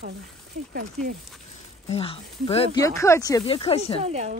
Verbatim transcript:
好了，太感谢了。哎呀，别别客气，别客气。